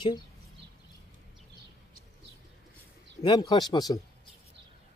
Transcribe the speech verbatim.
ki nem kaçmasın.